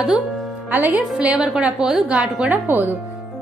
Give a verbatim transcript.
అలాగే ఫ్లేవర్ కూడా పోదు, ఘాటు కూడా పోదు.